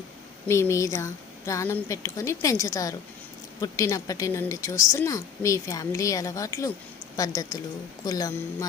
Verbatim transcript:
మీ మీద ప్రాణం పెట్టుకొని పెంచుతారు. పుట్టినప్పటి నుండి చూస్తున్న మీ ఫ్యామిలీ అలవాట్లు, పద్ధతులు, కులం,